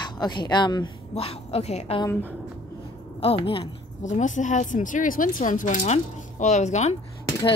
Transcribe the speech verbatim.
Okay, um, wow, okay, um, oh man. Well, they must have had some serious windstorms going on while I was gone, because